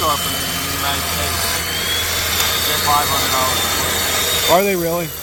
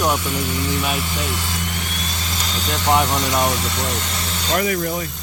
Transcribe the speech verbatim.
Sharpeners in the United States. They're five hundred dollars a plate. Are they really?